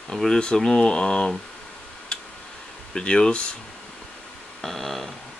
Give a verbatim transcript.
I will do some more um, videos uh,